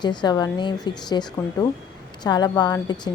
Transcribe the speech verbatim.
అవన్నీ ఫిక్స్ చేసుకుంటూ చాలా బాగా అనిపించింది.